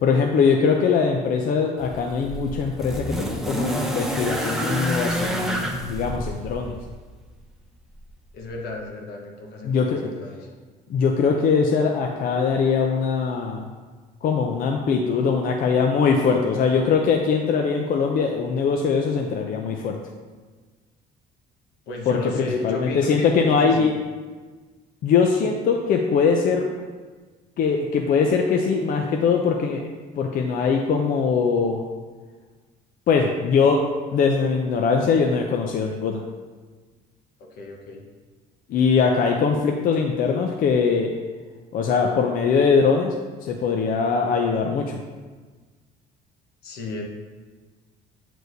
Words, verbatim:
Por ejemplo, yo creo que la de empresas, acá no hay mucha empresa que tenga como una investigación en innovación, digamos, en drones. Es verdad, es verdad que pocas Yo, empresas cre- lo dicen. yo creo que esa acá daría una, como una amplitud o una caída muy fuerte. O sea, yo creo que aquí entraría en Colombia, un negocio de esos entraría muy fuerte. Pues yo no Porque sé, yo principalmente opino siento que no que, que sí. hay, yo siento que puede ser que, que puede ser que sí, más que todo porque, porque no hay como, pues yo desde mi ignorancia yo no he conocido ninguno. Ok, ok. Y acá hay conflictos internos que, o sea, por medio de drones se podría ayudar mucho. Sí,